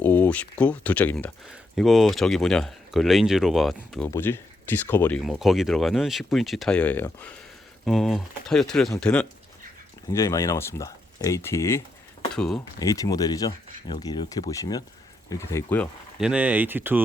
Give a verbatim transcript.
오십구 두 짝입니다. 이거 저기 뭐냐 그 레인지로버 그 뭐지 디스커버리 뭐 거기 들어가는 십구 인치 타이어예요. 어 타이어 트레 상태는 굉장히 많이 남았습니다. 에이티 투 에이티 모델이죠. 여기 이렇게 보시면 이렇게 돼 있고요. 얘네 에이티 투